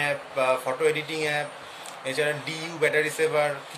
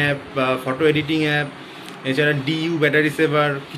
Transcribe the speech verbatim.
app, photo editing app, এছাড়া DU battery সেভার